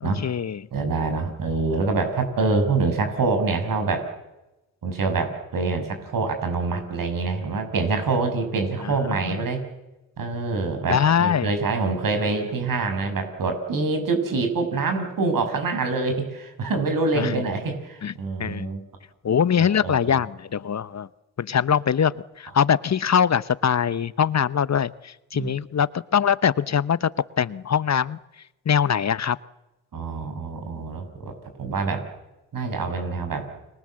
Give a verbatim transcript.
โอเคจะได้เนาะเออแล้วก็แบบถ้าเออพูดถึงชักโครกเนี่ยเราแบบคุณเชลแบบเลยชักโครกอัตโนมัติอะไรอย่างเงี้ยผมว่าเปลี่ยนชักโครกทีเปลี่ยนชักโครกใหม่ไปเลยเออแบบเคยใช้ผมเคยไปที่ห้างเลยแบบกดอีจุดฉีดปุ๊บน้ำพุ่งออกข้างหน้าเลยไม่รู้เล็งไปไหนโอ้มีให้เลือกหลายอย่างเลยเดี๋ยวคุณแชมป์ลองไปเลือกเอาแบบที่เข้ากับสไตล์ห้องน้ำเราด้วยทีนี้เราต้องแล้วแต่คุณแชมป์ว่าจะตกแต่งห้องน้ำแนวไหนอะครับอ๋อผมว่าแบบน่าจะเอาเป็นแนวแบบ